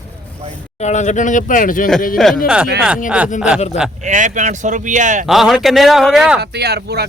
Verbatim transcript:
ਗਾਲਾਂ ਕੱਢਣਗੇ ਭੈਣ ਚੋ ਅੰਗਰੇਜ਼ੀ ਨਹੀਂ ਰੁਪਈਆ ਦੇ ਦਿੰਦਾ ਫਿਰਦਾ ਇਹ ਪੰਜ ਸੌ ਰੁਪਿਆ ਹਾਂ ਹੁਣ ਕਿੰਨੇ ਦਾ ਹੋ ਗਿਆ ਸੱਤ ਹਜ਼ਾਰ ਪੂਰਾ